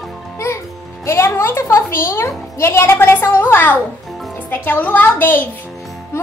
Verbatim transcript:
Ele é muito fofinho e ele é da coleção Luau. Esse daqui é o Luau Dave.